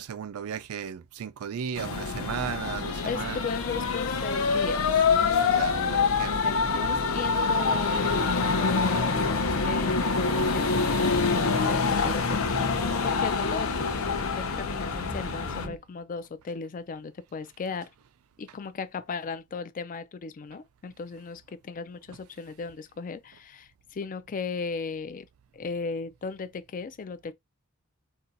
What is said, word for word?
segundo viaje cinco días, una semana, dos semanas. Es, pero es después del día. Solo hay como dos hoteles allá donde te puedes quedar y como que acaparan todo el tema de turismo, ¿no? Entonces no es que tengas muchas opciones de dónde escoger, sino que eh, donde te quedes, el hotel